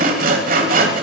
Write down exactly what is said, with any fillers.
(no speech)